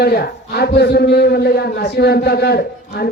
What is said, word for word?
आजपासून मी म्हणलं या नाशिवंताकडे